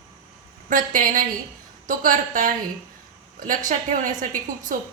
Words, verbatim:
प्रत्यय नाही, तो कर्ता आहे. लक्षात ठेवण्यासाठी खूप सोपं